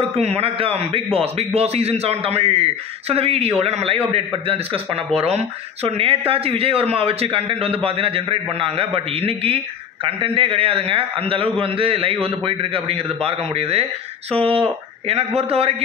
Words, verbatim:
வணக்கம் big pass big Boss season seven Tamil. So இந்த வீடியோவில் நம்ம லைவ் அப்டேட் பற்றி தான் டிஸ்கஸ் பண்ண போகிறோம். ஸோ நேத்தாச்சு விஜய் வர்மா வச்சு கண்டென்ட் வந்து பார்த்தீங்கன்னா ஜென்ரேட் பண்ணாங்க. பட் இன்னைக்கு கண்டென்ட்டே கிடையாதுங்க. அந்த அளவுக்கு வந்து லைவ் வந்து போயிட்டு இருக்கு அப்படிங்கிறது பார்க்க முடியுது. ஸோ எனக்கு பொறுத்த வரைக்கும்